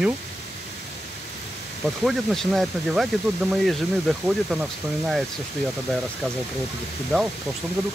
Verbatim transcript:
Подходит, начинает надевать, и тут до моей жены доходит, она вспоминает все, что я тогда рассказывал про вот этих педал в прошлом году.